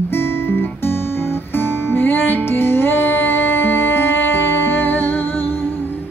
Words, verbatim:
Me quedé